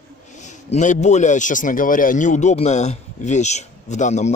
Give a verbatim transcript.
наиболее, честно говоря, неудобная вещь в данном